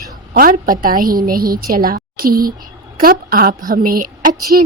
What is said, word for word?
और पता ही नहीं चला कि कब आप हमें अच्छे